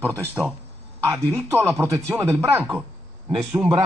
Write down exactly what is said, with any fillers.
protestò. Ha diritto alla protezione del branco. Nessun branco